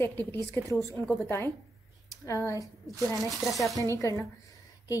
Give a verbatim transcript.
Activities के through उनको बताएं। जो है ना इस तरह से आपने नहीं करना कि